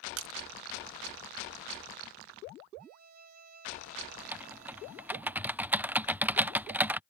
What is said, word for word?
(no speech)